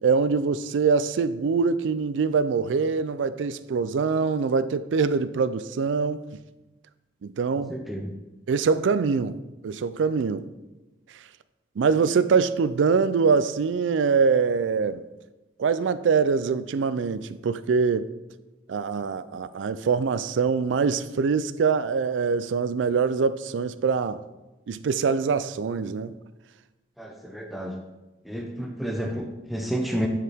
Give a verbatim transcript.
é onde você assegura que ninguém vai morrer, não vai ter explosão, não vai ter perda de produção. Então, esse é o caminho, esse é o caminho. Mas você está estudando, assim, é... quais matérias ultimamente? Porque a, a, a informação mais fresca é, são as melhores opções para especializações, né? Cara, isso é verdade. E, por exemplo, recentemente,